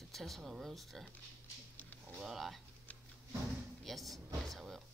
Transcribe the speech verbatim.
to test on a roaster. Or will I? Yes, yes I will.